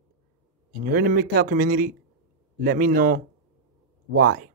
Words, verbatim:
and you're in the M G T O W community, let me know why.